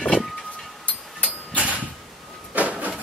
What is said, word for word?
(no speech)